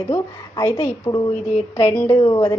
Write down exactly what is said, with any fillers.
లేదు. అయితే ఇప్పుడు ఇది ట్రెండ్ అదే